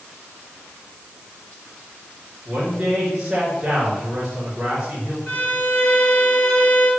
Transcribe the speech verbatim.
One day he sat down to rest on a grassy hill.